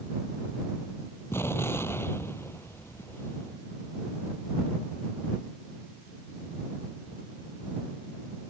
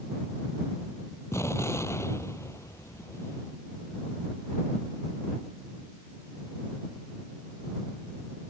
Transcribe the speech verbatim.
(no speech)